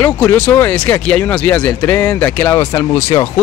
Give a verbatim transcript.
Lo curioso es que aquí hay unas vías del tren, de aquel lado está el Museo